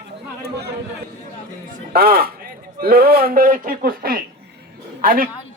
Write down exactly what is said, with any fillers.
हा लढू अंधाऱ्याची कुस्ती आणि